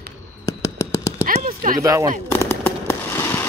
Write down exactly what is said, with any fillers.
I almost got Look at that one.